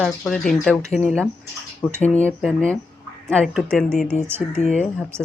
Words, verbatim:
তারপরে ডিমটা উঠিয়ে নিলাম, উঠিয়ে নিয়ে প্যানে আর একটু তেল দিয়ে দিয়েছি, দিয়ে হাফ চা